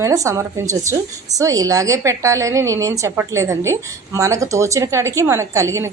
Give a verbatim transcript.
అయినా సమర్పించవచ్చు. సో ఇలాగే పెట్టాలని నేనేం చెప్పట్లేదండి. మనకు తోచిన కాడికి మనకు కలిగిన